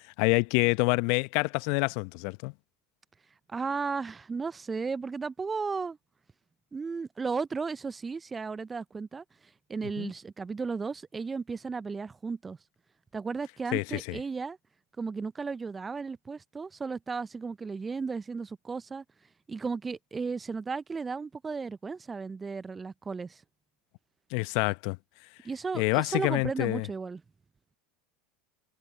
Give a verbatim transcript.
Ahí hay que tomar me- cartas en el asunto, ¿cierto? Ah, no sé, porque tampoco... mm, lo otro, eso sí, si ahora te das cuenta, en el Ujú. s- capítulo dos ellos empiezan a pelear juntos. ¿Te acuerdas que Sí, sí, antes sí. ella como que nunca lo ayudaba en el puesto, solo estaba así como que leyendo, haciendo sus cosas, y como que eh, se notaba que le daba un poco de vergüenza vender las coles? Exacto. Y eso, Eh, eso lo comprendo mucho Básicamente, igual.